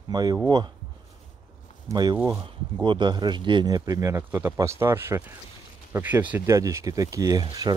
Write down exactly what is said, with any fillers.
моего, моего года рождения примерно, кто-то постарше. Вообще все дядечки такие шар